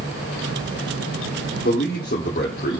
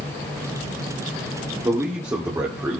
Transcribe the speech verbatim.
The leaves of the breadfruit